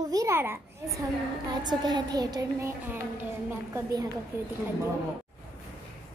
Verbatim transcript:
Movie रारा। हम आ चुके हैं थिएटर में एंड मैं आपको अभी यहाँ का व्यू दिखाती हूँ।